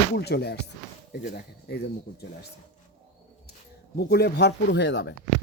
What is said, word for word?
মুকুল চলে আসছে, এই যে দেখেন এই যে মুকুল চলে আসছে, মুকুলে ভরপুর হয়ে যাবে।